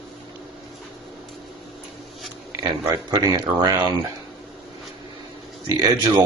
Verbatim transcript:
And by putting it around the edge of the